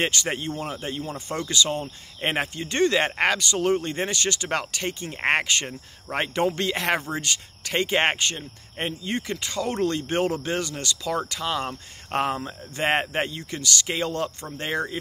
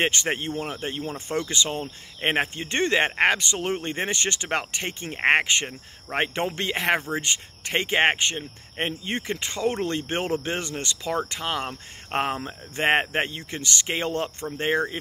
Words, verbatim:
niche that you want to that you want to focus on. And if you do that, absolutely, then it's just about taking action, right? Don't be average, take action, and you can totally build a business part-time um, that that you can scale up from there if